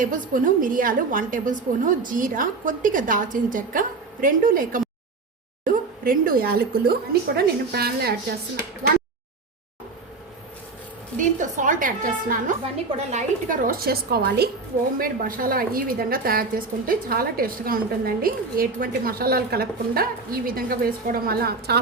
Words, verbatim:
Table spoon మిరియాలు, one table spoon జీరా, కొద్దిగా దాల్చిన చెక్క, రెండు లేక రెండు యాలకులు అన్నీ కూడా నేను ప్యాన్లో యాడ్ చేస్తున్నాను. దీంతో సాల్ట్ యాడ్ చేస్తున్నాను. ఇవన్నీ కూడా లైట్గా రోస్ట్ చేసుకోవాలి. హోమ్ మేడ్ మసాలా ఈ విధంగా తయారు చేసుకుంటే చాలా టేస్ట్గా ఉంటుందండి. ఎటువంటి మసాలాలు కలపకుండా ఈ విధంగా వేసుకోవడం వల్ల చాలా